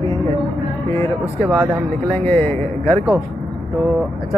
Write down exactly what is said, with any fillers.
पियेंगे, फिर उसके बाद हम निकलेंगे घर को। तो अच्छा